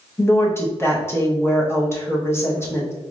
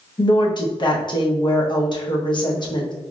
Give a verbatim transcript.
Nor did that day wear out her resentment.